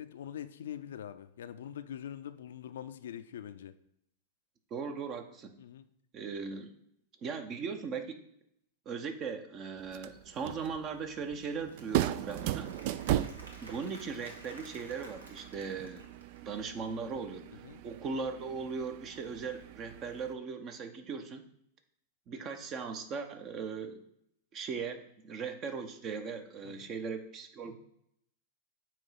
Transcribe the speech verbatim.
Evet, onu da etkileyebilir abi. Yani bunu da göz önünde bulundurmamız gerekiyor bence. Doğru doğru haklısın. Hı hı. Ee, Ya biliyorsun belki özellikle e, son zamanlarda şöyle şeyler duyuyorum etrafımda. Bunun için rehberlik şeyleri var. İşte danışmanları oluyor. Hı hı. Okullarda oluyor, işte özel rehberler oluyor. Mesela gidiyorsun birkaç seansta e, şeye rehber hocaya ve e, şeylere psikolog